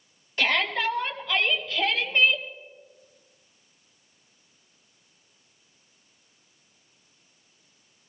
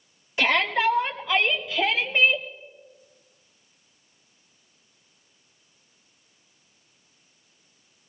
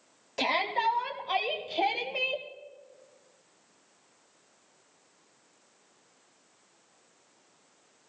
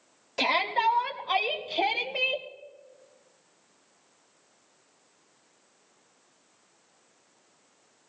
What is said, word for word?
ten dollars? Are you kidding me?